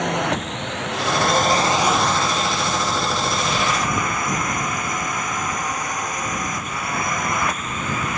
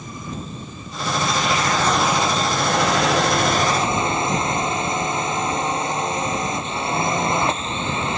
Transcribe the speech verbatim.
(no speech)